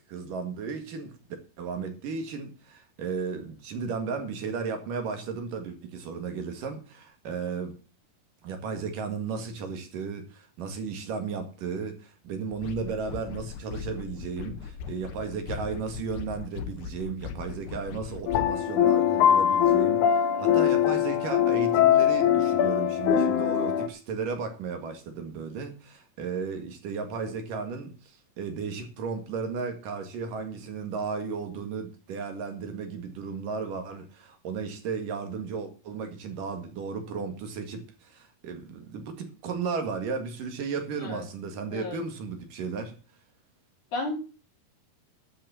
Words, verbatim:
hızlandığı için, devam ettiği için e, şimdiden ben bir şeyler yapmaya başladım tabii iki soruna gelirsem. E, Yapay zekanın nasıl çalıştığı, nasıl işlem yaptığı, benim onunla beraber nasıl çalışabileceğim, e, yapay zekayı nasıl yönlendirebileceğim, yapay zekaya nasıl otomasyonlar kurdurabileceğim. Hatta yapay zeka eğitimleri düşünüyorum şimdi. Şimdi o, o tip sitelere bakmaya başladım böyle. E, işte yapay zekanın e, değişik promptlarına karşı hangisinin daha iyi olduğunu değerlendirme gibi durumlar var. Ona işte yardımcı olmak için daha doğru promptu seçip e, bu tip konular var ya, bir sürü şey yapıyorum Evet, aslında. Sen de yapıyor evet. musun bu tip şeyler? Ben